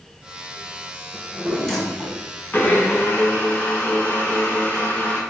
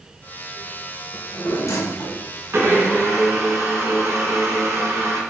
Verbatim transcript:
(no speech)